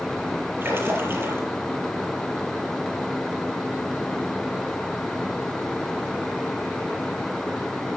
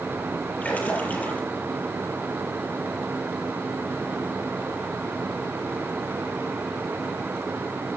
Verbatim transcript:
(no speech)